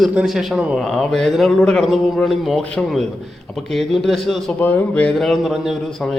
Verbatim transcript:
തീർത്തതിന് ശേഷമാണ് ആ വേദനകളിലൂടെ കടന്നു പോകുമ്പോഴാണ് ഈ മോക്ഷം വരുന്നത്. അപ്പോൾ കേതുവിൻ്റെ ദശ സ്വഭാവം വേദനകൾ നിറഞ്ഞ ഒരു സമയം.